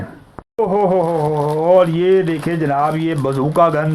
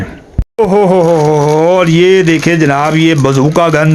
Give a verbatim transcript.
ओहो हो हो हो और ये देखे जनाब ये बजूका गन